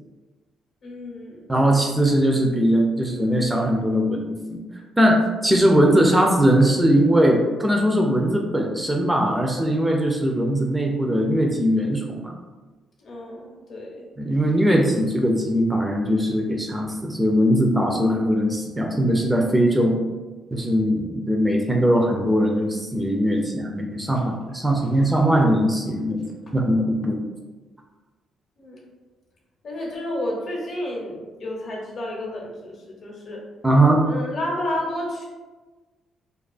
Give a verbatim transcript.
然后其次是就是比人就是人类少很多的蚊子。但其实蚊子杀死人是因为不能说是蚊子本身吧，而是因为就是蚊子内部的疟疾原虫嘛。嗯，对。因为疟疾这个疾病把人就是给杀死，所以蚊子导致了很多人死掉，特别是在非洲，就是每天都有很多人就死于疟疾啊，每天上上成千上万的人死于疟疾，那很恐怖。而且就是我最近有才知道一个冷知识，就是啊哈。嗯，拉布拉多犬